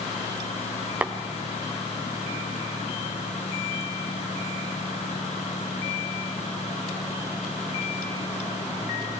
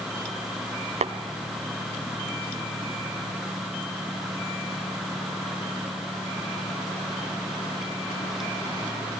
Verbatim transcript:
(no speech)